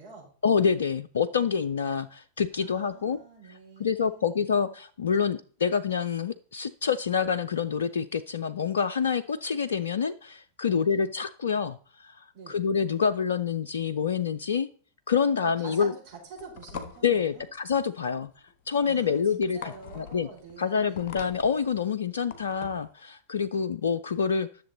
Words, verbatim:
어 네네. 뭐 어떤 게 있나 듣기도 하고 그래서 거기서 물론 내가 그냥 흐 스쳐 지나가는 그런 노래도 있겠지만 뭔가 하나에 꽂히게 되면은 그 노래를 찾고요. 그 네. 노래 누가 불렀는지 뭐 했는지 그런 아 다음에 이걸 가사도 다 찾아보시는 네. 편이에요? 가사도 봐요. 처음에는 아 멜로디를 듣다가 네 진짜요? 네. 가사를 본 네. 다음에 '어 이거 너무 괜찮다.' 그리고 뭐 그거를